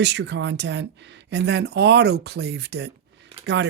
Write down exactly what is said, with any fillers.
moisture content, and then autoclaved it. Got it